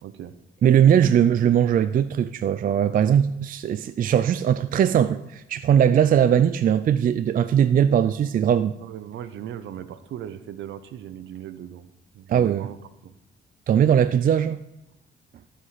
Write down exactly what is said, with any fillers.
Ok. Mais le miel, je le, je le mange avec d'autres trucs, tu vois. Genre, euh, par exemple, c'est c'est- genre juste un truc très simple. Tu prends de la glace à la vanille, tu mets un peu de, vie- de- un filet de miel par-dessus, c'est grave bon. Ah ouais, moi, du miel, j'en mets partout. Là, j'ai fait des lentilles, j'ai mis du miel dedans. J'en Ah mets ouais, ouais. vraiment partout. T'en mets dans la pizza, genre?